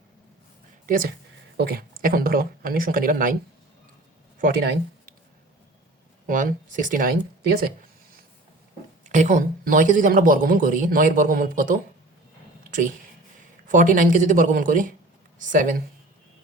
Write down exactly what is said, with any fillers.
ঠিক আছে, ওকে। এখন ধরো আমি সংখ্যা নিলাম nine, forty nine, one sixty nine, ঠিক আছে। এখন নয়কে যদি আমরা বর্গমূল করি, নয়ের বর্গমূল কত? থ্রি। ফর্টি নাইনকে যদি বর্গমূল করি, সেভেন।